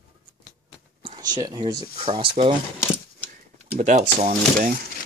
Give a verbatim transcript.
Shit, here's a crossbow, but that'll sell on eBay.